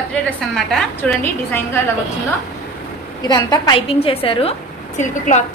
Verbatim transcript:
Birthday dress అన్నమాట. చూడండి design గా ఎలా వచ్చిందో. ఇదంతా పైపింగ్ చేశారు సిల్క్ క్లాత్.